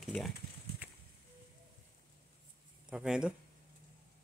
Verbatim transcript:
kiya. Okay na ito.